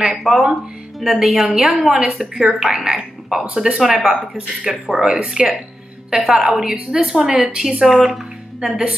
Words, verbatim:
night balm. And then the Young Young one is the purifying night balm. So this one I bought because it's good for oily skin. So I thought I would use this one in a T-zone. Then this